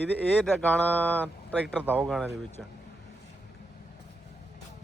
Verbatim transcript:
ਇਹਦੇ ਇਹ ਗਾਣਾ ਟਰੈਕਟਰ ਦਾ ਉਹ ਗਾਣੇ ਦੇ ਵਿੱਚ